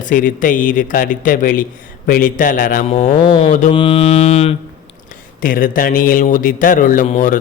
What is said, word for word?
சிரித்த ஈறு கடித்த வெளி வெளித்தளரமோதும் திருத்தணியில் உதித்தருளும் ஒரு